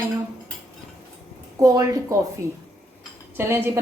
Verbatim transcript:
Cold coffee. चलें जी